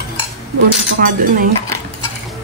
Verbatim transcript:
Wala pa nga dun eh.